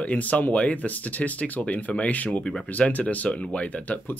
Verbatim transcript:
in some way the statistics or the information will be represented in a certain way that puts